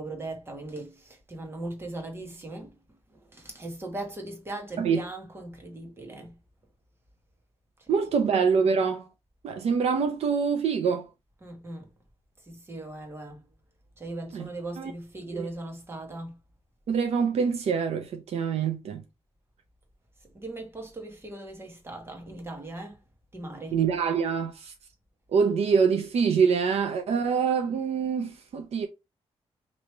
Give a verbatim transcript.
protetta, quindi ti fanno multe salatissime. E sto pezzo di spiaggia è Capito. bianco, incredibile. Molto bello però. Beh, sembra molto figo. Mm-mm. Sì, sì, lo è, lo è. Cioè io penso uno dei posti più fighi dove sono stata. Potrei fare un pensiero, effettivamente. S- Dimmi il posto più figo dove sei stata, in Italia, eh? Di In mare. Italia. Oddio, difficile, eh? Eh, mm, oddio.